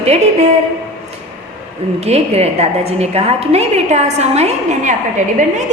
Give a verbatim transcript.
Teddy bear. उनके दादाजी ने कहा कि नहीं बेटा, समय मैंने आपका टेडी बेयर नहीं